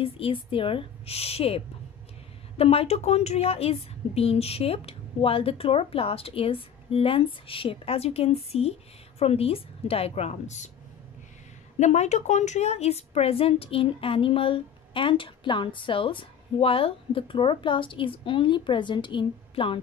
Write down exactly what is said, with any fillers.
is, is their shape. The mitochondria is bean shaped while the chloroplast is lens shaped, as you can see from these diagrams. The mitochondria is present in animal and plant cells while the chloroplast is only present in plant